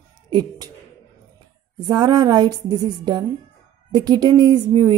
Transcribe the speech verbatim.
it. Zara writes, "This is done. The kitten is mewing.